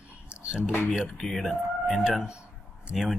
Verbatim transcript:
Simply we upgrade and enter new